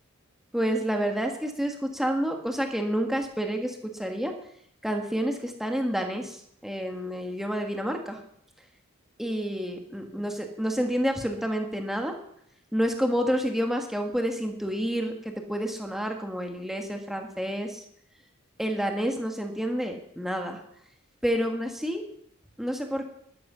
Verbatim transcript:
Pues la verdad es que estoy escuchando, cosa que nunca esperé que escucharía, canciones que están en danés, en el idioma de Dinamarca. Y no se, no se entiende absolutamente nada. No es como otros idiomas que aún puedes intuir, que te puede sonar, como el inglés, el francés. El danés no se entiende nada. Pero aún así, no sé por qué.